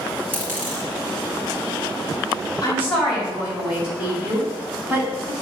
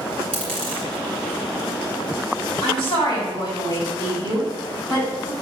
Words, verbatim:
I'm sorry I'm going away to leave you, but